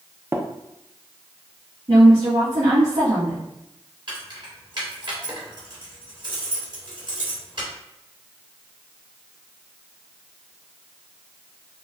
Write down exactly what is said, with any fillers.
No, Mister Watson, I'm set on it.